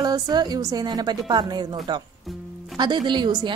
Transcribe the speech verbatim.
Colours use ചെയ്യുന്നതിനെ പറ്റി പറഞ്ഞിരുന്നു കേട്ടോ. അത് ഇതിൽ യൂസ് ചെയ്യാൻ